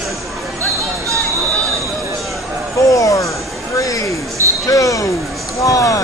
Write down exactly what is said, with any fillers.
Four, three, two, one.